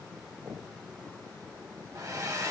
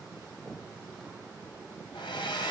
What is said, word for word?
(no speech)